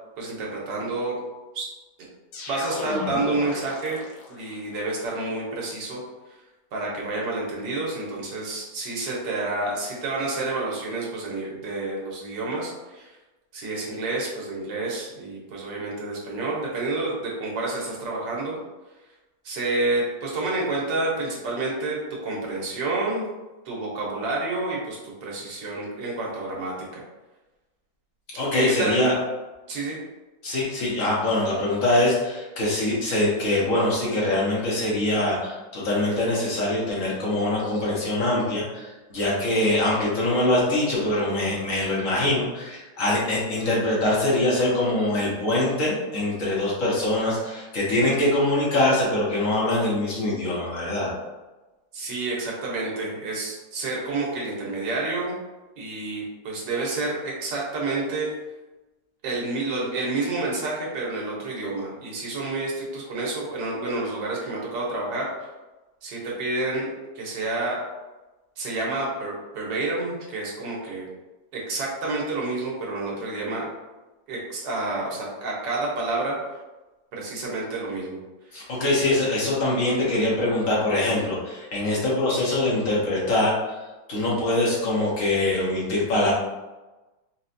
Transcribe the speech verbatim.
pues interpretando, vas a estar dando un mensaje y debe estar muy preciso para que no haya malentendidos. Entonces sí, se te, hará, sí te van a hacer evaluaciones pues, de, de los idiomas. Si es inglés, pues de inglés y pues obviamente de español, dependiendo de con cuáles estás trabajando. Se pues toman en cuenta principalmente tu comprensión, tu vocabulario y pues tu precisión en cuanto a gramática. Ok, sería... Sí, sí. Sí, sí, ah, bueno, la pregunta es que sí, se, que bueno, sí, que realmente sería totalmente necesario tener como una comprensión amplia, ya que, aunque tú no me lo has dicho, pero me, me lo imagino, al interpretar sería ser como el puente entre dos personas que tienen que comunicarse, pero que no hablan el mismo idioma, ¿verdad? Sí, exactamente, es ser como que el intermediario y pues debe ser exactamente El, el mismo mensaje pero en el otro idioma, y sí son muy estrictos con eso. En, bueno, en los lugares que me ha tocado trabajar sí te piden que sea, se llama verbatim, que es como que exactamente lo mismo pero en otro idioma, ex, a, o sea, a cada palabra precisamente lo mismo. Ok, sí, eso, eso también te quería preguntar. Por ejemplo, en este proceso de interpretar tú no puedes como que omitir palabras